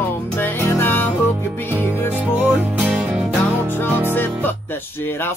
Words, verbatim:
Oh man, I hope you'll be a good sport. Donald Trump said, fuck that shit, I'll